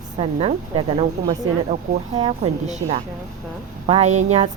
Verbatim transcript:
sannan daga nan kuma sai na ɗauko hair conditioner bayan ya